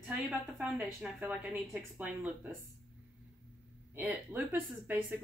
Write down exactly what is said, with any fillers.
To tell you about the foundation, I feel like I need to explain lupus. It, lupus is basically